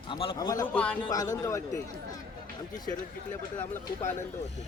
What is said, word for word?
आम्हाला आम्हाला खूप खूप आनंद वाटते. आमची शर्यत जिंकल्याबद्दल आम्हाला खूप आनंद होतो.